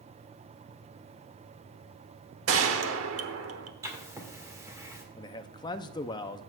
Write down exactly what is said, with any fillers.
When they have cleansed the wells,